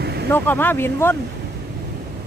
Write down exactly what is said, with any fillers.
นกออกมาบินวน